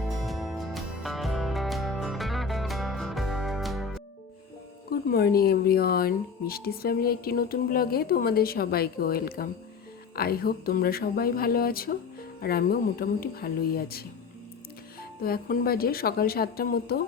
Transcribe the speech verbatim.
Good morning everyone, মিষ্টিস ফ্যামিলির একটি নতুন ব্লগে তোমাদের সবাইকে ওয়েলকাম। আই হোপ তোমরা সবাই ভালো আছো, আর আমিও মোটামুটি ভালোই আছি। তো এখন বাজে সকাল সাতটার মতো।